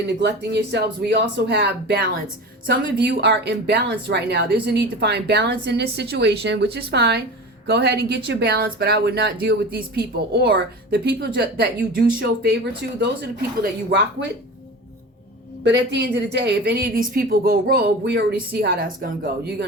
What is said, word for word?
neglecting yourselves. We also have balance. Some of you are imbalanced right now. There's a need to find balance in this situation, which is fine. Go ahead and get your balance, but I would not deal with these people. Or the people ju- that you do show favor to, those are the people that you rock with. But at the end of the day, if any of these people go rogue, we already see how that's going to go. You're going